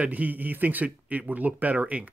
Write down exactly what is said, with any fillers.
He, he thinks it, it would look better inked.